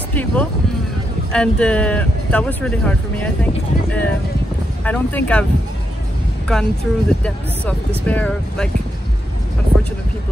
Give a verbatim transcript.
people, mm. and uh, that was really hard for me, I think. Um, I don't think I've gone through the depths of despair like unfortunate people